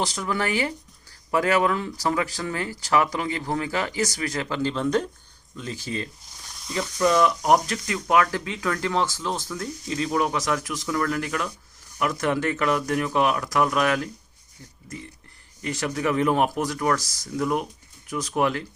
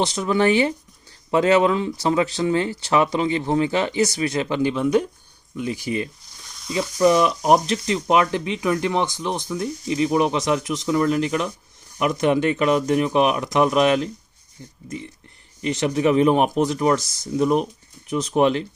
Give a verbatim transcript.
Poster बनाइए। पर्यावरण संरक्षण में छात्रों की भूमिका, इस विषय पर निबंध लिखिए। ఇక ఆబ్జెక్టివ్ పార్ట్ బి ట్వంటీ మార్క్స్లో వస్తుంది, ఇది కూడా ఒకసారి చూసుకుని వెళ్ళండి। ఇక్కడ అర్థ అంటే ఇక్కడ దీని యొక్క అర్థాలు రాయాలి, ఈ శబ్దిక విలోమ అపోజిట్ వర్డ్స్ ఇందులో చూసుకోవాలి।